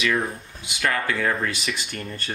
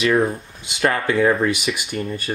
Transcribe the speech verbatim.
You're strapping it every sixteen inches.